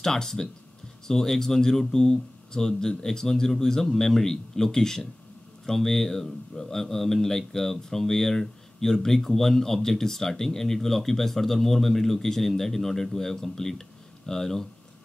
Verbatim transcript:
starts with. So X one zero two, so the X one zero two is a memory location from where uh, I mean like uh, from where your brick one object is starting, and it will occupy further more memory location in that in order to have complete uh, you know